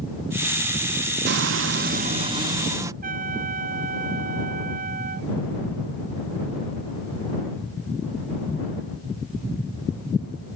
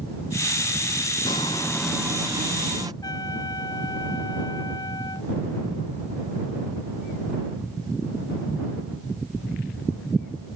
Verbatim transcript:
(no speech)